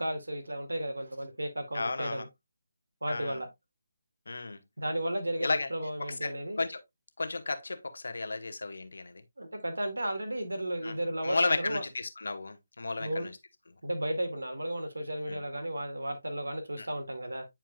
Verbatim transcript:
Calls ఇట్లా ఉంటాయి కదా కొంతమంది ఫేక్ అకౌంట్స్ చేయడం అవునవును. ఆ! వాటి వల్ల. హ్మ్. దాని వల్ల జరిగే ఎలాగ? దుష్ప్రభావం ఏంటి ఒకసారి అనేది కొంచెం, కొంచెం కథ చెప్పు ఒకసారి ఎలా చేసావు ఏంటి అనేది? అంటే కథ అంటే ఆల్రెడీ ఇద్దరు హ్మ్. ఇద్దరు లవర్స్ మూలం ఉంటారు. ఎక్కడి నుంచి తీసుకున్నావు? మూలం ఎక్కడి మూల్ నుంచి తీసుకున్నావు? అంటే బయట ఇప్పుడు నార్మల్‌గా మనం సోషల్ హ్మ్. మీడియాలో గాని, వా వార్తల్లో గాని చూస్తా హ్మ్. ఉంటాం గదా!